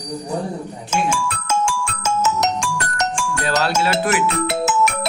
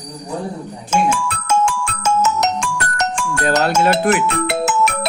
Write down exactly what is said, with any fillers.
ठीक है, देवाल के लिए ट्वीट।